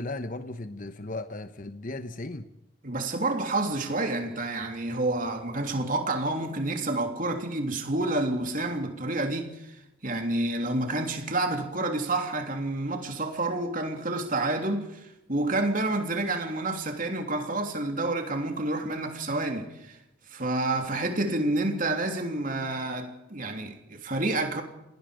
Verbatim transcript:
الاهلي برضو في الد... في الوق... في الدقيقه تسعين. بس برضه حظ شوية انت، يعني هو ما كانش متوقع ان هو ممكن يكسب او الكرة تيجي بسهولة لوسام بالطريقة دي. يعني لو ما كانش اتلعبت الكرة دي صح كان ماتش صفر وكان خلص تعادل، وكان بيراميدز رجع للمنافسة تاني، وكان خلاص الدوري كان ممكن يروح منك في ثواني. ف- فحتة ان انت لازم آه، يعني فريقك